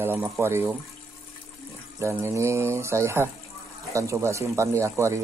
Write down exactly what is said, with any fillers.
dalam akuarium. Dan ini saya akan coba simpan di akuarium.